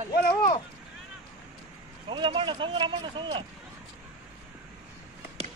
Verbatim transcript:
ولا هو سودا مرنا سودا مرنا سودا